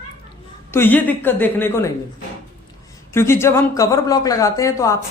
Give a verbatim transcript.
तो ये दिक्कत देखने को नहीं मिलती, क्योंकि जब हम कवर ब्लॉक लगाते हैं तो आप